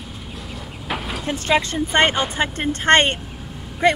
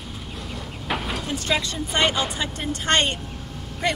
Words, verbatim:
Construction site all tucked in tight.